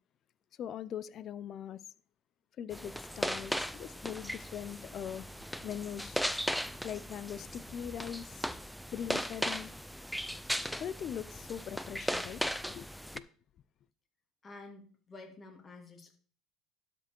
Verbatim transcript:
So all those aromas filled it with stars, this those different uh, menus like mango sticky rice, green curry, everything looks so refreshing, right? And Vietnam has its